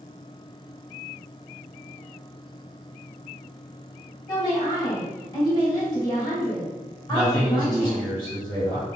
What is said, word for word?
So may I, and you may live to be a hundred. I'll take Nothing is my chance. easier, said Zadok.